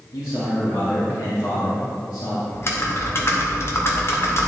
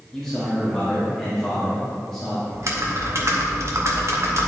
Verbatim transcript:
Please honor the mother and father solemnly.